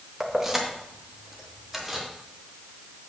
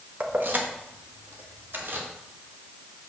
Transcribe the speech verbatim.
(no speech)